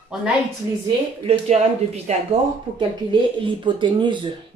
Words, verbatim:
On a utilisé le théorème de Pythagore pour calculer l'hypoténuse